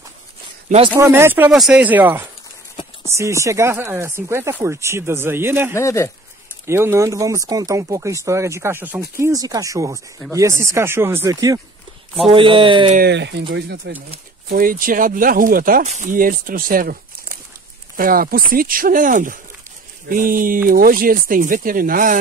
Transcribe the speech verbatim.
Nós prometemos pra vocês aí, ó. Se chegar a cinquenta curtidas aí, né? Né, eu e o Nando vamos contar um pouco a história de cachorro. São quinze cachorros. E esses cachorros aqui foi, é... Tem dois na tua foi tirado da rua, tá? E eles trouxeram para o sítio, né, Nando? Verdade. E hoje eles têm veterinário.